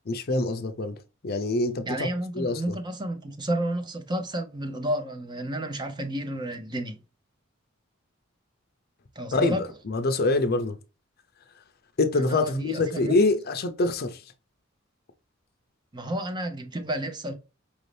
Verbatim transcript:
مش فاهم قصدك برضه، يعني ايه انت يعني بتدفع هي فلوس كده ممكن اصلا؟ ممكن اصلا تكون خساره لو انا خسرتها بسبب الاداره، ان انا مش عارف ادير الدنيا. توصل طيب لك. ما ده سؤالي برضه، انت دفعت ما دي فلوسك في اصلا ايه عشان تخسر؟ ما هو انا جبت بقى لبسه